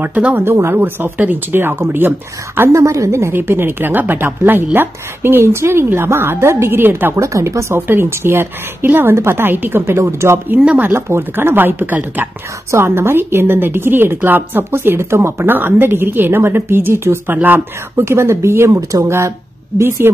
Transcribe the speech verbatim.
மட்டும்தான் வந்து உங்களால ஒரு சாஃப்ட்வேர் இன்ஜினியர் ஆக முடியும் அந்த மாதிரி வந்து நிறைய பேர் நினைக்கிறாங்க. பட் அப்படிலாம் இல்ல. நீங்க இன்ஜினியரிங் இல்லாம அதர் டிகிரி எடுத்தா கூட கண்டிப்பா சாஃப்ட்வேர் இன்ஜினியர் இல்ல வந்து பார்த்தா ஐடி கம்பெனில ஒரு ஜாப் இந்த மாதிரிலாம் போறதுக்கான வாய்ப்புகள் இருக்கு. சோ அந்த மாதிரி எந்தெந்த டிகிரி எடுக்கலாம், சப்போஸ் எடுத்தோம் அப்படின்னா அந்த டிகிரிக்கு என்ன மாதிரி பிஜி சூஸ் பண்ணலாம். முக்கியமா இந்த பிஏ முடிச்சவங்க, பிசிஏ